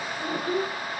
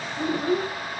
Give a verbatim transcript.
Mm-hmm.